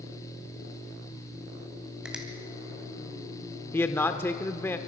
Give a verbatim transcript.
He had not taken advantage.